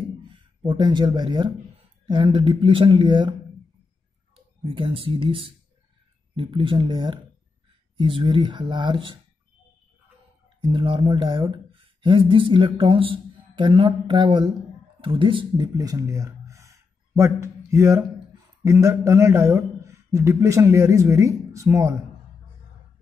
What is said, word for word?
potential barrier, and the depletion layer, we can see this depletion layer is very large in the normal diode. Hence these electrons cannot travel through this depletion layer. But here in the tunnel diode, the depletion layer is very small.